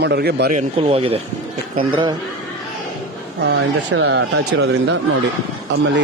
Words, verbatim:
ಮಾಡೋರಿಗೆ ಭಾರಿ ಅನುಕೂಲವಾಗಿದೆ, ಯಾಕಂದರೆ ಇಂಡಸ್ಟ್ರಿಯಲ್ ಅಟ್ಯಾಚ್ ಇರೋದ್ರಿಂದ ನೋಡಿ. ಆಮೇಲೆ